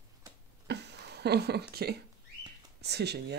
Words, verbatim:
Ok, c'est génial.